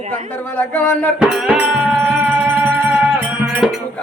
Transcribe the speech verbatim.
గంధర్వ లగ్గం అన్నారు.